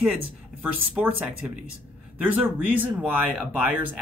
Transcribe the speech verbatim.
kids for sports activities. There's a reason why a buyer's